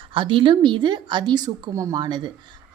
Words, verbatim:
அதிலும் இது அதிசூக்குமமானது.